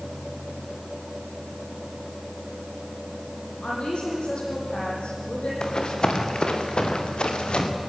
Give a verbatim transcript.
On these successful paths, would there